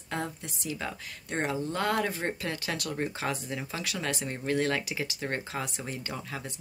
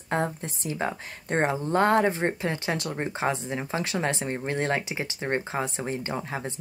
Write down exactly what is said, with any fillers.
of the S I B O. There are a lot of root, potential root causes, and in functional medicine we really like to get to the root cause so we don't have as